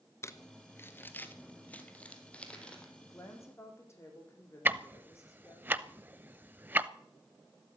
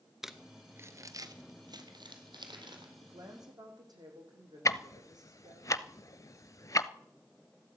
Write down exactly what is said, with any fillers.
Glance about the table convinced her that this is Betty's.